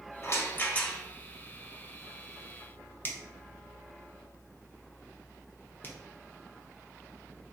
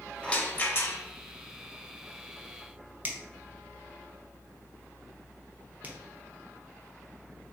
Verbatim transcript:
(no speech)